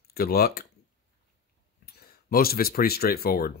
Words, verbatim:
Good luck. Most of it's pretty straightforward.